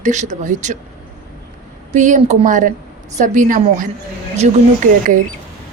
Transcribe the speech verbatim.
അധ്യക്ഷത വഹിച്ചു. P M Kumaran, Sabeena Mohan, Jugnu Kizhakkayil.